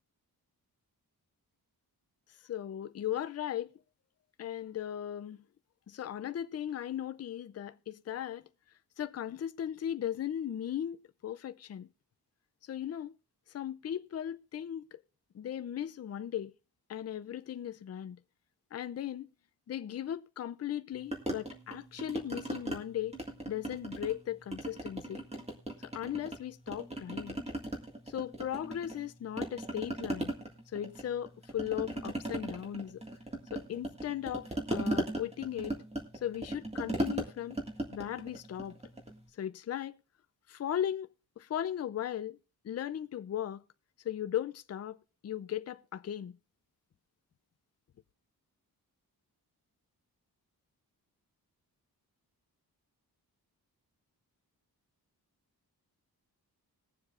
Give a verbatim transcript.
So you are right, and um, so another thing I noticed that is that so consistency doesn't mean perfection. So you know, some people think they miss one day and everything is ruined, and then they give up completely. But actually, missing one day doesn't break the consistency. So unless we stop trying. So progress is not a straight line. So it's a full of ups and downs. So instead of uh, quitting it, so we should continue from where we stopped. So it's like falling, falling a while, learning to walk. So you don't stop, you get up again.